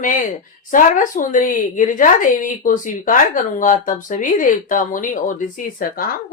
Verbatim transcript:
मैं सर्व सुंदरी गिरिजा देवी को स्वीकार करूंगा, तब सभी देवता मुनि और ऋषि सकाम